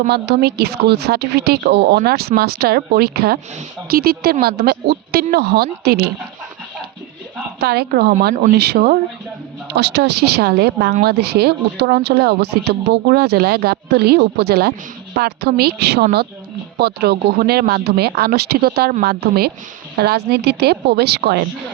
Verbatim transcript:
মাধ্যমিক school certificate ও honours master পরীক্ষা কৃতিত্বের মাধ্যমে উত্তীর্ণ হন তিনি। তারেক রহমান উনিশশো অষ্টআশি সালে বাংলাদেশে উত্তরাঞ্চলে অবস্থিত বগুড়া জেলায় গাবতলী উপজেলায় প্রাথমিক সনদপত্র গ্রহণের মাধ্যমে আনুষ্ঠানিকতার মাধ্যমে রাজনীতিতে প্রবেশ করেন।